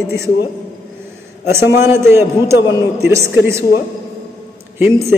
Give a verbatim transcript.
ಪ್ರೀತಿಸುವ, ಅಸಮಾನತೆಯ ಭೂತವನ್ನು ತಿರಸ್ಕರಿಸುವ, ಹಿಂಸೆ